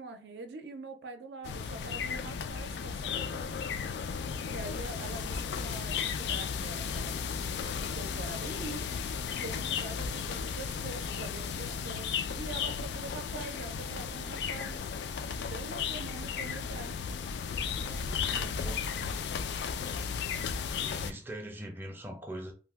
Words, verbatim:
uma rede e o meu pai do lado, só que ela veio na festa. E aí ela disse que ela e ela procurou a pai, ela procurou uma semana. Mistérios de Bíblia são coisa